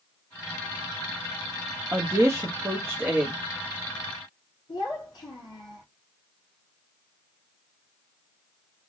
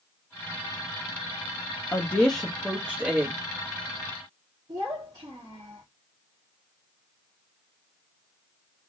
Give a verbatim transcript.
A dish of poached egg. Your turn.